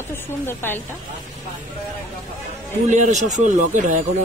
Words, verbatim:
কত সুন্দর পায়েলটা। পুরুলিয়ার সবসময় লকেট হয়, এখন